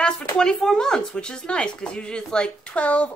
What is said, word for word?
lasts for twenty-four months, which is nice because usually it's like twelve